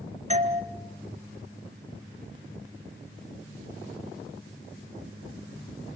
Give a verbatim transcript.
(no speech)